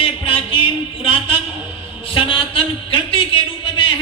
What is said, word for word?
प्राचीन पुरातन सनातन कृति के रूप में है।